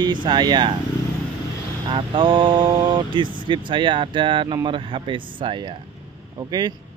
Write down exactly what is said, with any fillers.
saya atau di script saya ada nomor H P saya. Oke.